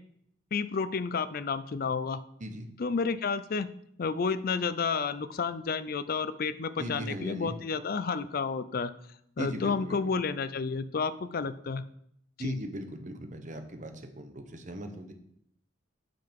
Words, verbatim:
P protein का आपने नाम सुना होगा। जी, जी। तो मेरे ख़्याल से अ, वो इतना ज़्यादा नुकसानदायक नहीं होता और पेट में जी, जी। पचाने हाँ के जी, लिए हाँ जी। बहुत ही ज़्यादा हल्का होता है। जी, अ, जी। तो बिल्कुल, हमको वो बिल्कुल। लेना चाहिए, तो आपको क्या लगता है? जी, जी। बिल्कुल, बिल्कुल। मैं जो है आपकी बात से पूर्ण रूप से सहमत हूँ। दे